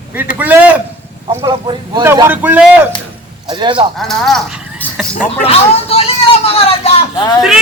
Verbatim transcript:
வீட்டுக்குள்ள பொம்பளை பொறி இந்த ஊருக்குள்ள அதேதான். ஆனா பொம்பளை மகாராஜா